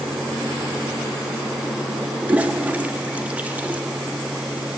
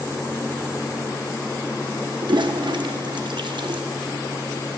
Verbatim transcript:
(no speech)